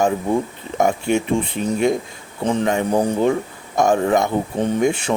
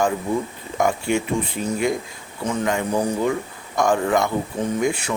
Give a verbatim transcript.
আর বুধ আর কেতু সিংহে, কন্যায় মঙ্গল আর রাহু কুম্ভে।